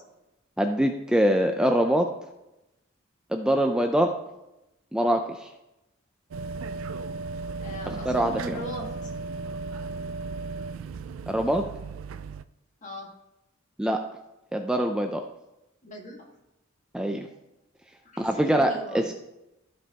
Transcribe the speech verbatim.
هديك آه، الرباط، الدار البيضاء، مراكش. اختار واحدة فيهم. الرباط. الرباط؟ اه. لا، هي الدار البيضاء. بيضاء. ايوه. على حسيت فكرة الرباط. اس-